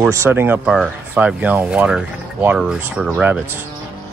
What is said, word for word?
We're setting up our five gallon water waterers for the rabbits.